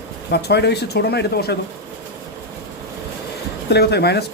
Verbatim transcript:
বা ছয়টা বেশি ছোটো না, এটাতে বসাই দাও। তাহলে কোথায় মাইনাস